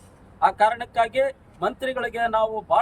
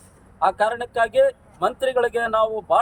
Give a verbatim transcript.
ಆ ಕಾರಣಕ್ಕಾಗಿ ಮಂತ್ರಿಗಳಿಗೆ ನಾವು